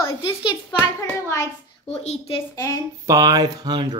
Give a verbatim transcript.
If this gets five hundred likes, we'll eat this and five hundred.